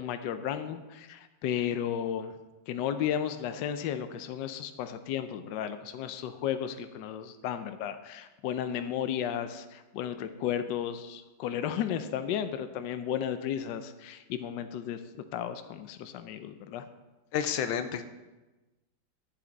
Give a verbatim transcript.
mayor rango, pero que no olvidemos la esencia de lo que son estos pasatiempos, ¿verdad? De lo que son estos juegos y lo que nos dan, ¿verdad? Buenas memorias, buenos recuerdos, colerones también, pero también buenas risas y momentos disfrutados con nuestros amigos, ¿verdad? Excelente.